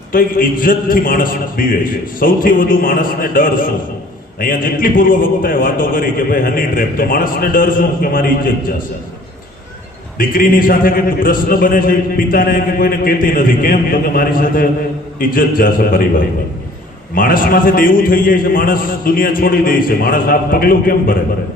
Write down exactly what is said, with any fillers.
તો એક ઇજ્જતથી માણસ બીવે છે. સૌથી વધુ માણસને ડર શું? અહીંયા જેટલી પૂર્વ વક્તાએ વાતો કરી કે ભાઈ હની ટ્રેપ, તો માણસને ડર શું કે મારી ઇજ્જત જશે. દીકરીની સાથે કંઈક પ્રશ્ન બને છે, પિતાને કે કોઈને કહેતી નથી, કેમ? તો કે મારી સાથે ઇજ્જત જશે પરિવારમાં. માણસ માથે દેવું થઈ જાય છે, માણસ દુનિયા છોડી દે છે, માણસ આ પગલું કેમ ભરે?